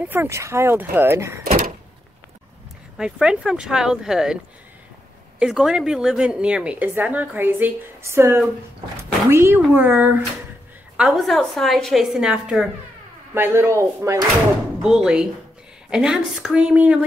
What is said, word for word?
From childhood, my friend from childhood is going to be living near me. Is that not crazy? So we were, I was outside chasing after my little, my little bully, and I'm screaming. I'm like,